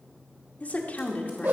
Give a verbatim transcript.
is accounted for